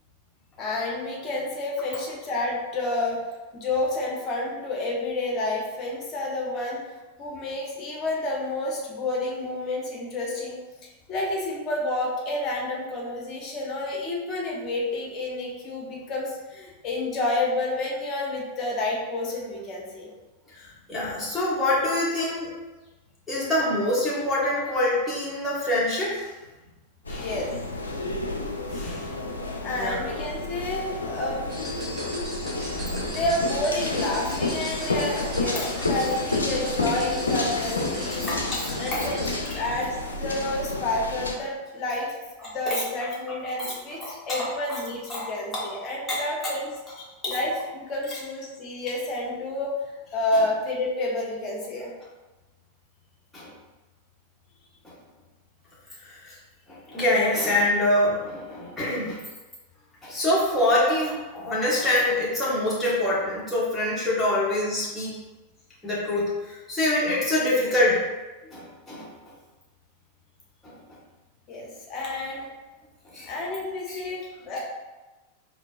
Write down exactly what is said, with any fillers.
And we can say friendships add uh, jokes and fun to everyday life. Friends are the one who makes even the most boring moments interesting, like a simple walk, a random conversation, or even a waiting in a queue becomes enjoyable when you are with the right person, we can say. Yeah. So, what do you think is the most important quality in the friendship? Yes, and we Yeah. can say um, they are boring, laughing, and they are encouraging and joy in conversation. And friendship adds the sparkle that lights the excitement and which everyone needs, we can say. And without friends, life becomes too serious and too uh, predictable, we can say. Yeah, yes, and uh, so for the honest and it's the most important. So friends should always speak the truth. So even it's a difficult. Yes, and and if we see